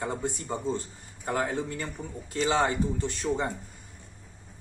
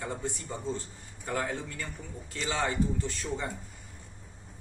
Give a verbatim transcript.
Kalau besi bagus, kalau aluminium pun okey lah, itu untuk show kan.